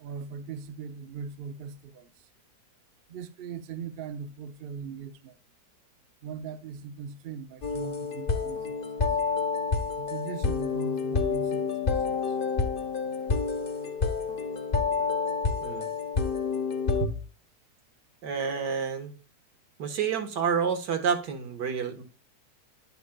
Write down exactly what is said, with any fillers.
or participate in virtual festivals. This creates a new kind of cultural engagement, one that isn't constrained by geography or distances. The tradition evolves by losing its message. Mm. And museums are also adapting real